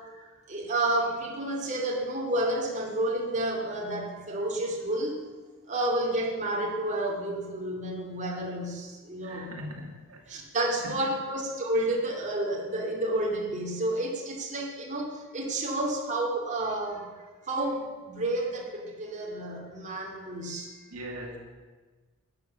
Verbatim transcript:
uh, people will say that no, whoever is controlling the uh, that ferocious bull uh, will get married to a beautiful woman, whoever is, you know. That's what was told in the, uh, the in the olden days. So it's it's like, you know, it shows how uh, how brave that particular uh, man was. Yes.